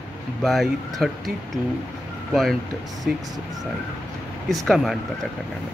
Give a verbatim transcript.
By thirty two point six five, इसका मान पता करना है।